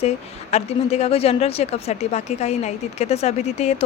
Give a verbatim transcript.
ते आरती म्हणते का गं जनरल चेकअपसाठी, बाकी काही नाही. तितक्यातच अभि तिथे येतो